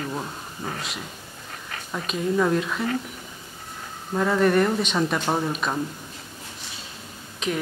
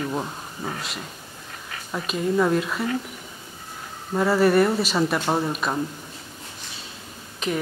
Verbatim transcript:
No lo sé. Aquí hay una Virgen, Mare de Déu de Santa Pau del Camp.